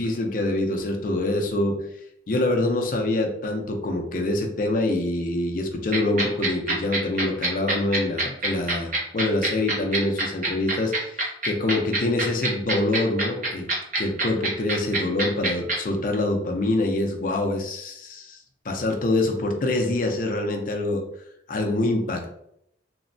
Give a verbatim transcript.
difícil que ha debido ser todo eso. Yo la verdad no sabía tanto como que de ese tema y, y escuchándolo un poco de Cristiano también lo que hablaba, ¿no? En la, en la, bueno, en la serie y también en sus entrevistas, que como que tienes ese dolor, ¿no? Que, que el cuerpo crea ese dolor para soltar la dopamina y es wow, es pasar todo eso por tres días es realmente algo, algo muy impactante.